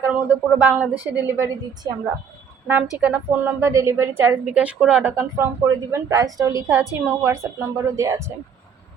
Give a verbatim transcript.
টাকার মধ্যে পুরো বাংলাদেশে ডেলিভারি দিচ্ছি আমরা। নাম, ঠিকানা, ফোন নাম্বার, ডেলিভারি চার্জ বিকাশ করে অর্ডার কনফার্ম করে দিবেন। প্রাইসটাও লেখা আছে এবং হোয়াটসঅ্যাপ নাম্বারও দেওয়া আছে।